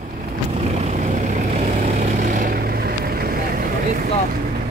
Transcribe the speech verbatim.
Visto?